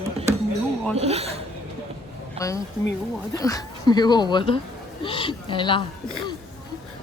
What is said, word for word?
Mineral water. Mineral water. Mineral water. Này là